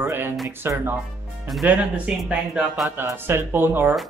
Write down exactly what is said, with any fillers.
and mixer, no? And then at the same time, dapat uh, cellphone or